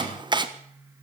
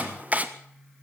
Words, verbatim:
(no speech)